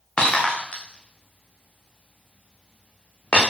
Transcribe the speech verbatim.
(no speech)